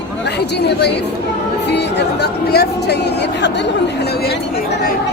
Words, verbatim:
راح يجيني ضيف في ضيافتين ينحط لهم الحلويات هنا.